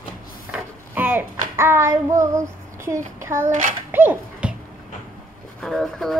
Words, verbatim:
And I will choose color pink. I will color